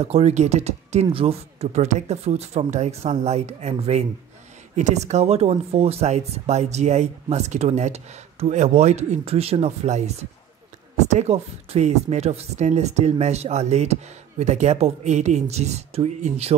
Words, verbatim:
A corrugated tin roof to protect the fruits from direct sunlight and rain. It is covered on four sides by G I mosquito net to avoid intrusion of flies. Stacks of trays made of stainless steel mesh are laid with a gap of eight inches to ensure